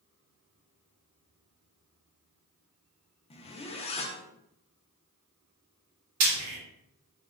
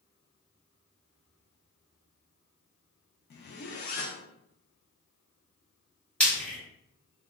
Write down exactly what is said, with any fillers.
(no speech)